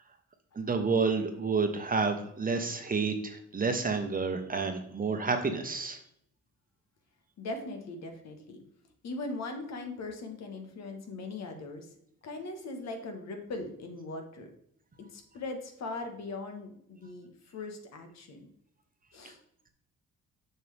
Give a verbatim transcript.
The world would have less hate, less anger, and more happiness. Definitely, definitely. Even one kind person can influence many others. Kindness is like a ripple in water, it spreads far beyond the first action.